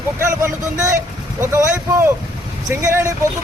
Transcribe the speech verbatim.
కుట్రలు పన్నుతుంది. ఒకవైపు సింగరేణి బొగ్గు